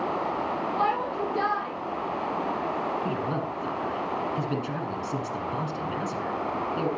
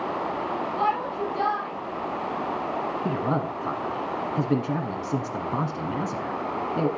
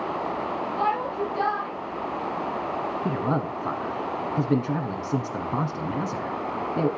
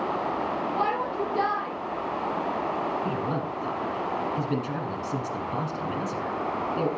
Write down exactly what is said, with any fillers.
Why won't you die? Peter Munn, thought Billy, has been traveling since the Boston Massacre. There